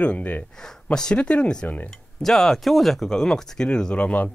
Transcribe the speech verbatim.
るんで、まあ知れてるんですよね。じゃあ強弱がうまくつけれるドラマー